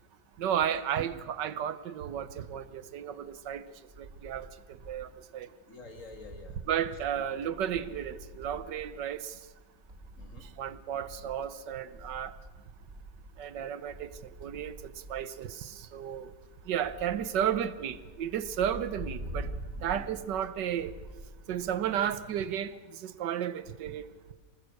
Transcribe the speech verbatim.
No, I, I, I got to know what's your point. You're saying about the side dishes, like you have chicken there on the side. Yeah, yeah, yeah, yeah. But uh, look at the ingredients: long grain rice, Mm-hmm. one pot sauce, and uh, and aromatics like onions and spices. So yeah, it can be served with meat. It is served with the meat, but that is not a. So if someone asks you again, this is called a vegetarian.